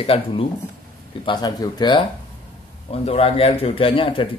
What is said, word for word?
Dulu dipasang dioda. Untuk rangkaian diodanya ada di